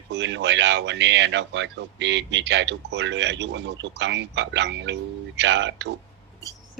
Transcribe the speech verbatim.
พื้นหวยลาววันนี้เราขอโชคดีมีใจทุกคนเลยอายุอนุสุขังพลังลือสาธุส